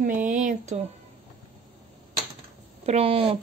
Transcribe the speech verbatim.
Pimento. Pronto.